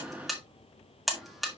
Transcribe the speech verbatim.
(no speech)